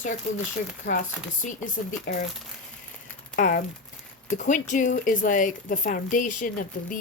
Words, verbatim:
circle the sugar cross for the sweetness of the earth. Um, the Quintu is like the foundation of the leaf.